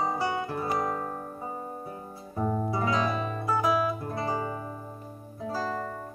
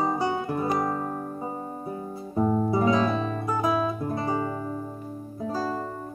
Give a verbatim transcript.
(no speech)